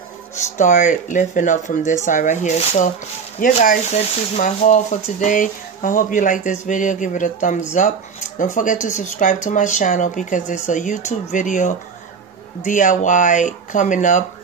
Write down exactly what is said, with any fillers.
start lifting up from this side right here. So yeah guys, that's just my haul for today. I hope you like this video. Give it a thumbs up. Don't forget to subscribe to my channel because there's a YouTube video D I Y coming up